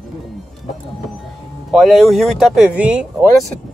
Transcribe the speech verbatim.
Olha aí o rio Itapevi, olha essa